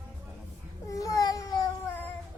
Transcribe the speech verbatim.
(no speech)